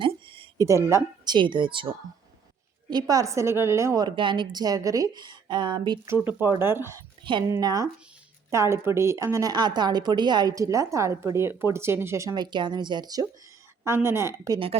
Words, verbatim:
ഇതെല്ലാം ചെയ്തു വെച്ചു. ഈ പാർസലുകളിൽ organic jaggery, beetroot powder, henna, താളിപ്പൊടി, അങ്ങനെ ആ താളിപ്പൊടി ആയിട്ടില്ല, താളിപ്പൊടി പൊടിച്ചതിന് ശേഷം വയ്ക്കാമെന്ന് വിചാരിച്ചു. അങ്ങനെ പിന്നെ